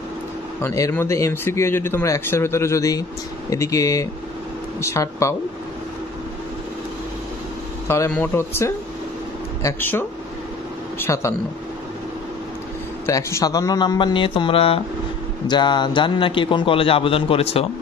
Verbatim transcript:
কারণ এর মধ্যে এমসিকিউ যদি তোমরা একশোর ভেতরে যদি এদিকে ষাট পাও তাহলে মোট হচ্ছে একশো সাতান্ন। তো একশো সাতান্ন নাম্বার নিয়ে তোমরা যা জানি না কে কোন কলেজে আবেদন করেছো,